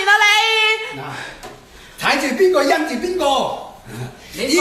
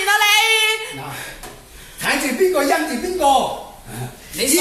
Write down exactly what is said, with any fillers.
啦你。嗱，踩住邊個因住邊個？你